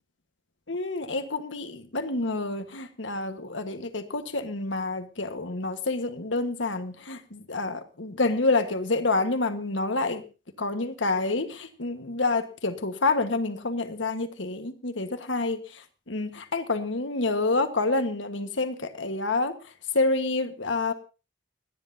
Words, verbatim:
Ừ, em cũng bị bất ngờ ờ, ở cái, cái cái câu chuyện mà kiểu nó xây dựng đơn giản, ờ, gần như là kiểu dễ đoán, nhưng mà nó lại có những cái ờ, kiểu thủ pháp làm cho mình không nhận ra, như thế như thế rất hay. Ừ, anh có nhớ có lần mình xem cái ờ, series